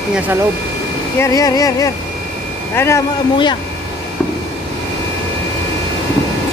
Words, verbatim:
Niya sa loob. Here, here, here, here. Ayan na, umuya.